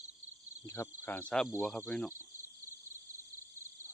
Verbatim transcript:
ครับขางสาบัวครับพี่น้อง